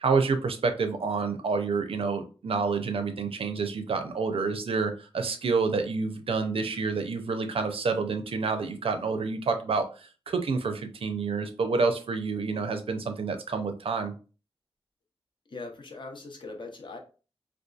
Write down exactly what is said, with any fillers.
How has your perspective on all your, you know, knowledge and everything changed as you've gotten older? Is there a skill that you've done this year that you've really kind of settled into now that you've gotten older? You talked about cooking for fifteen years, but what else for you, you know, has been something that's come with time? Yeah, for sure. I was just gonna mention, I